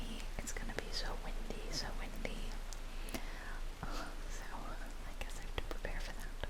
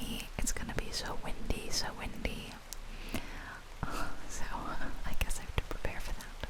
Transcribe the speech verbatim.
It's gonna be so windy, so windy. So I guess I have to prepare for that.